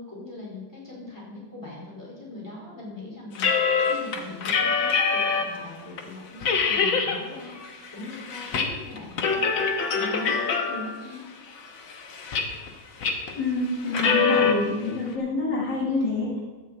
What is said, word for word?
Cũng như là những cái chân thành nhất của bạn và gửi cho người đó. Mình nghĩ rằng là khi mà bạn nhận được tin nhắn từ bạn mà bạn tự chịu một cái số tiền bạn bỏ ra, cũng như cho cái mà bạn đã làm, thì mình rất nhiều lắm nha. Ừm, mình nghĩ là những cái lời khuyên rất là hay như thế.